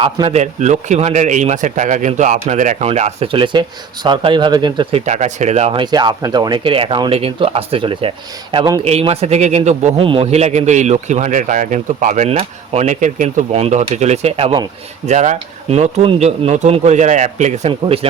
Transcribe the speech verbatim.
আপনাদের লক্ষ্মী ভাণ্ডার এই মাসের টাকা কিন্তু আপনাদের অ্যাকাউন্টে আসতে চলেছে। সরকারিভাবে কিন্তু সেই টাকা ছেড়ে দেওয়া হয়েছে, আপনাদের অনেকের অ্যাকাউন্টে কিন্তু আসতে চলেছে। এবং এই মাসে থেকে কিন্তু বহু মহিলা কিন্তু এই লক্ষ্মী ভাণ্ডারের টাকা কিন্তু পাবেন না, অনেকের কিন্তু বন্ধ হতে চলেছে। এবং যারা নতুন নতুন করে যারা অ্যাপ্লিকেশন করেছিলেন